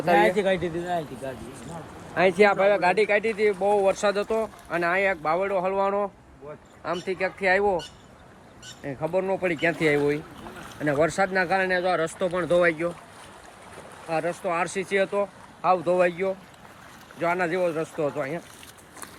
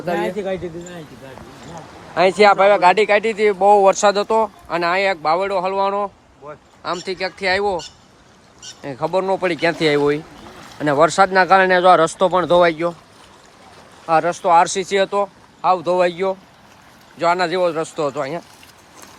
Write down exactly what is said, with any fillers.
અહીંથી આ ભાઈ ગાડી કાઢી હતી, બહુ વરસાદ હતો અને અહીંયા એક બાવડો હલવાનો આમથી ક્યાંકથી આવ્યો, એ ખબર ન પડી ક્યાંથી આવ્યો એ, અને વરસાદના કારણે જો આ રસ્તો પણ ધોવાઈ ગયો. આ રસ્તો આરસીસી હતો, આવ ધોવાઈ ગયો. જો આના જેવો જ રસ્તો હતો અહીંયા.